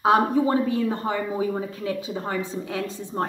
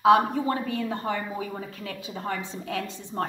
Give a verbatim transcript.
Um, you want to be in the home more, you want to connect to the home. Some answers might